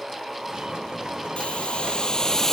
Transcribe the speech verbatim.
(no speech)